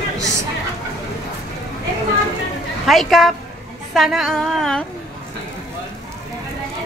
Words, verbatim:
Hi, Kap! Sana all!